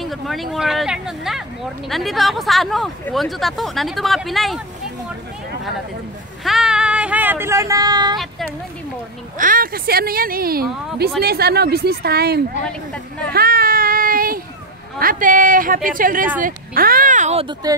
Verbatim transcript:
Good morning world. Nandito ako sa ano, Wonju Tattoo. Nandito mga Pinay. Hi, hi Ate Lorna. Afternoon, di morning. Ah, kasi ano yan eh. Business ano, business time. Hi. Ate, happy Children's Day. Ah, oh, Duterte.